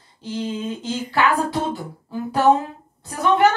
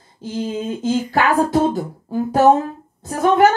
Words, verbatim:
E, e casa tudo. Então, vocês vão ver